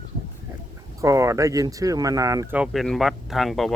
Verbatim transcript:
ก็ได้ยินชื่อมานานก็เป็นวัดทางประวัติ